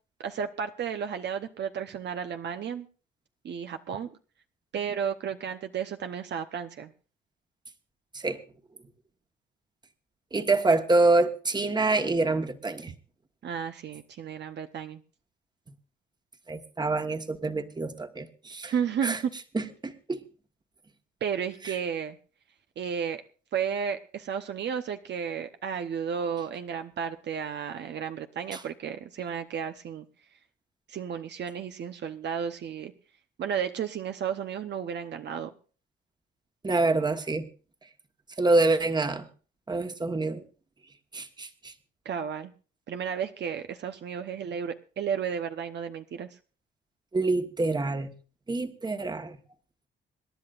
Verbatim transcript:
a ser parte de los aliados después de traicionar a Alemania y Japón, pero creo que antes de eso también estaba Francia. Sí. Y te faltó China y Gran Bretaña. Ah, sí, China y Gran Bretaña. Ahí estaban esos metidos también. Pero es que eh, fue Estados Unidos el que ayudó en gran parte a Gran Bretaña porque se iban a quedar sin, sin municiones y sin soldados. Y bueno, de hecho, sin Estados Unidos no hubieran ganado. La verdad, sí. Se lo deben a, a Estados Unidos. Cabal. Primera vez que Estados Unidos es el héroe, el héroe de verdad y no de mentiras. Literal, literal.